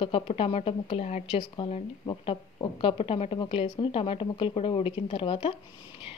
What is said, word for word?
ఒక కప్పు టమాటా ముక్కలు యాడ్ చేసుకోవాలండి. ఒక టప్ ఒక కప్పు టమాటా ముక్కలు వేసుకుని టమాటా ముక్కలు కూడా ఉడికిన తర్వాత